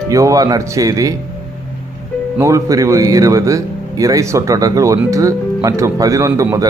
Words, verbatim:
யோவா நற்செய்தி நூல் பிரிவு இருபது, இறை சொற்றொடர்கள் ஒன்று மற்றும் பதினொன்று முதல்